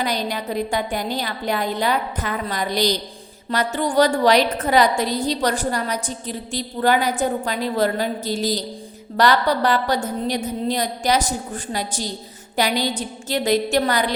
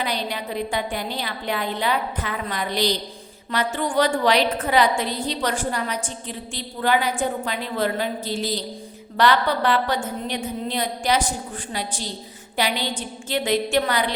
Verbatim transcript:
येण्याकरिता त्याने आपल्या आईला ठार मारले. मातृवध वाईट खरा, तरीही परशुरामाची कीर्ती पुराणाच्या रूपाने वर्णन केली. बाप बाप धन्य धन्य त्या श्रीकृष्णाची, त्याने जितके दैत्य मारले